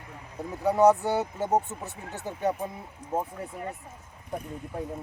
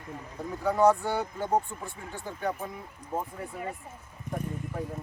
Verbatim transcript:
तर मित्रांनो आज क्लब ऑफ सुपर स्प्रिंटर्स तर्फे आपण बॉक्स रेसर टाकली होती पहिल्यांदा.